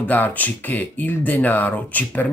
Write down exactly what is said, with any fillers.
darci che il denaro ci permette